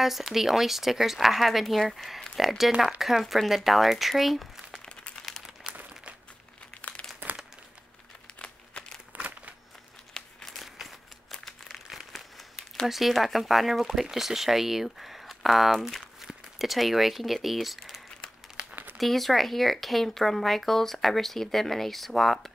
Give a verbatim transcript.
That's the only stickers I have in here that did not come from the Dollar Tree. Let's see if I can find it real quick just to show you, um, to tell you where you can get these. These right here came from Michaels. I received them in a swap.